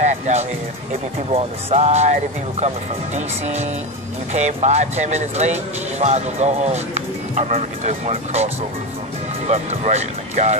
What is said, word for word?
Packed out here. It be people on the side, it be people coming from D C. You came five, ten minutes late, you might as well go home. I remember he did one crossover from left to right, and the guy